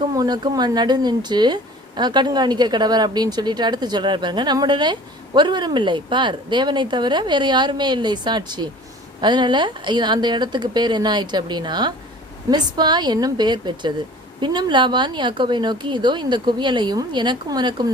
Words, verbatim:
உனக்கும் நடு நின்று கண்காணிக்க கடவர் அப்படின்னு சொல்லிட்டு அடுத்து சொல்றாரு பாருங்க. நம்முடனே ஒருவரும் இல்லை பார், தேவனை தவிர வேற யாருமே இல்லை சாட்சி. அதனால அந்த இடத்துக்கு பேர் என்ன ஆயிடுச்சு அப்படின்னா மிஸ்பா என்னும் பெயர் பெற்றது. பின்னும் லாபான் யாக்கோபை நோக்கி, இதோ இந்த குவியலையும் எனக்கும் உனக்கும்